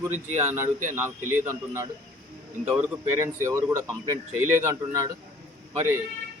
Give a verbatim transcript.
గురించి అని అడిగితే నాకు తెలియదు అంటున్నాడు. ఇంతవరకు పేరెంట్స్ ఎవరు కూడా కంప్లైంట్ చేయలేదు అంటున్నాడు. మరి